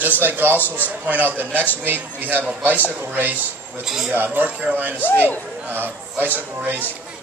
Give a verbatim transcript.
Just like to also point out that next week we have a bicycle race with the uh, North Carolina State uh, bicycle race